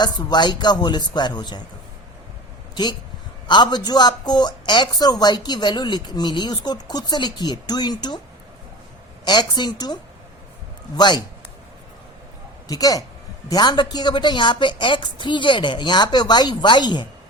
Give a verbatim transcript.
Plus Y का whole square हो जाएगा। ठीक, अब जो आपको x और y की वैल्यू मिली उसको खुद से लिखिए, two into x into Y. ठीक है, ध्यान रखिएगा बेटा, यहाँ पे x थ्री जेड है, यहाँ पे y y है,